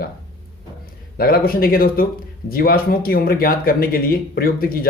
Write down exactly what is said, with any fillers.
अगला क्वेश्चन देखिए दोस्तों, जीवाश्मों की उम्र ज्ञात करने के लिए प्रयुक्त की